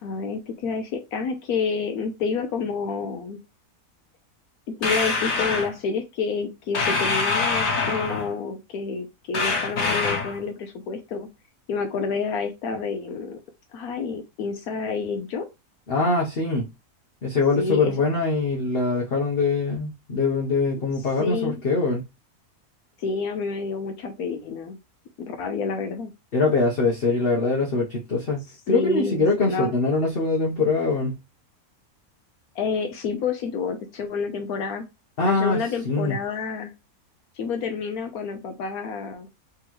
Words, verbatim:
A ver, ¿qué te iba a decir? Ah, es que te iba como, te iba a decir como las series que, que se terminaron así como que, que dejaron de ponerle presupuesto. Y me acordé a esta de, mm, ay, Inside Job. Ah, sí. Ese igual es Sí, súper es- buena y la dejaron de, de, de como pagar, no sé por sí, qué, weón. sí, a mí me dio mucha pena, rabia la verdad. Era pedazo de serie, la verdad era súper chistosa. Creo que ni Sí, siquiera alcanzó a no. tener una segunda temporada, weón. Eh, sí, pues sí tuvo segunda temporada. La Ah, segunda sí. temporada, sí, pues termina cuando el papá